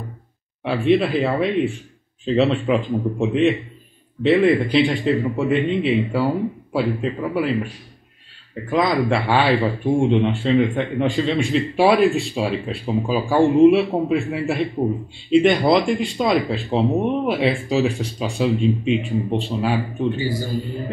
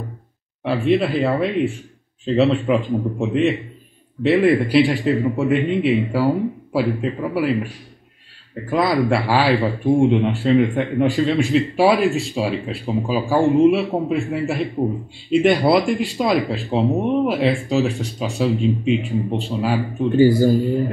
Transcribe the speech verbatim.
A vida real é isso. Chegamos próximo do poder, beleza, quem já esteve no poder, ninguém. Então, pode ter problemas. É claro, da raiva, tudo, nós tivemos, nós tivemos vitórias históricas, como colocar o Lula como presidente da República, e derrotas históricas, como é, toda essa situação de impeachment, Bolsonaro, tudo. Prisão.